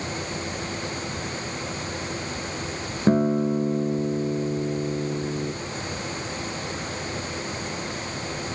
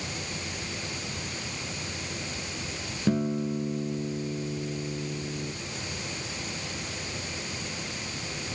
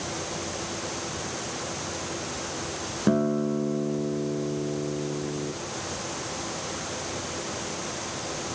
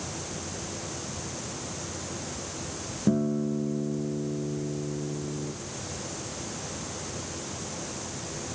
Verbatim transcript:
(no speech)